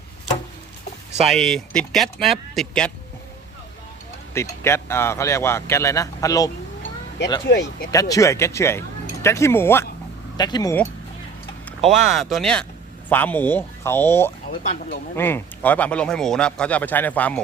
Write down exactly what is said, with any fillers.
ใส่ติดแก๊สนะครับติดแก๊สติดแก๊สอ่าเขาเรียกว่าแก๊สอะไรนะพัดลมแก๊สเฉื่อยแก๊สเฉื่อยแก๊สเฉื่อยแก๊สขี้หมูอ่ะแก๊สขี้หมูเพราะว่าตัวเนี้ยฟาร์มหมูเขาเอาไว้ปั่นพัดลมให้หมูเอาไว้ปั่นพัดลมให้หมูนะครับเขาจะเอาไปใช้ในฟาร์มหมู